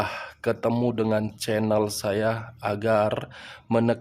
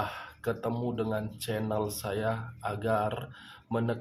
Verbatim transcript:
ketemu dengan channel saya agar menekan